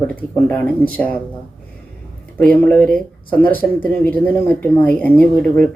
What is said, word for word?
പ്പെടുത്തിക്കൊണ്ടാണ് ഇൻഷാ അല്ലാഹ്. പ്രിയമുള്ളവരെ, സന്ദർശനത്തിനും വിരുന്നിനും മറ്റുമായി അന്യ വീടുകളിൽ